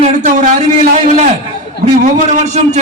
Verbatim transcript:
எடுத்த ஒரு அறிவியல் ஆய்வுல இப்படி ஒவ்வொரு வருஷம்